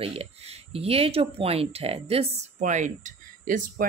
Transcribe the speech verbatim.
रही है। ये जो पॉइंट है, दिस पॉइंट, इस पॉइंट